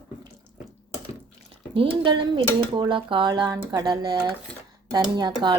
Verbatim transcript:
நீங்களும் இதே போல் காளான், கடலை, தனியாக காளான்